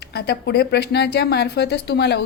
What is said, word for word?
आता पुढे प्रश्नाच्या मार्फतच तुम्हाला